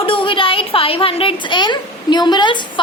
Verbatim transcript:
How do we write five hundreds in numerals?